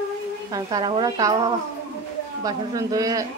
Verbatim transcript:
কারণ তাড়াহুড়া তাও বাসন ধুয়ে